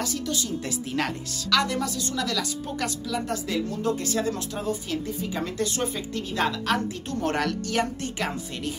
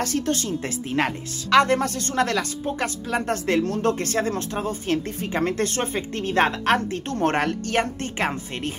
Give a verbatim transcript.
parásitos intestinales. Además, es una de las pocas plantas del mundo que se ha demostrado científicamente su efectividad antitumoral y anticancerígena.